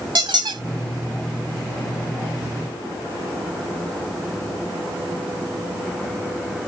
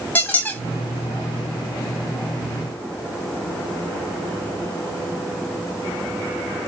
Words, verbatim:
(no speech)